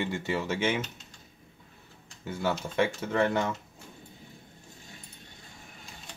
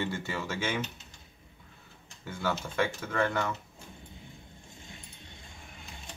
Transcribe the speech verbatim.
Fluidity of the game is not affected right now.